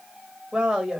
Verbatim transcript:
Well, yo.